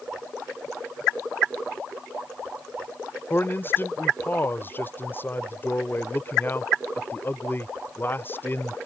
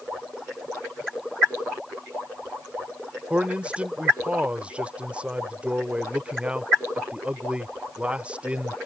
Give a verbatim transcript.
For an instant we pause just inside the doorway, looking out at the ugly, glassed-in